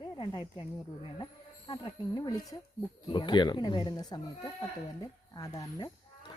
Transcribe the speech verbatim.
രണ്ടായിരത്തി അഞ്ഞൂറ് രൂപയാണ്. ആ ട്രക്കിങ്ങിന് വിളിച്ച് ബുക്ക് ചെയ്യണം. പിന്നെ വരുന്ന സമയത്ത് പത്ത് പേരുടെ ആധാറിൻ്റെ